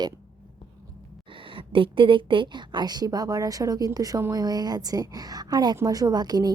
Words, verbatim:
দেখতে দেখতে আশি বাবার আসারও কিন্তু সময় হয়ে গেছে, আর এক মাসও বাকি নেই।